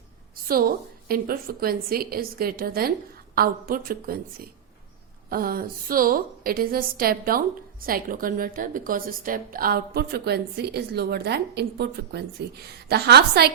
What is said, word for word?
So input frequency is greater than output frequency. Uh, so it is a step down cycloconverter because the step output frequency is lower than input frequency. The half cycle